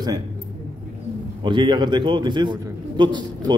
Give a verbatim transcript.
हैं और ये अगर देखो दिस इज टूथ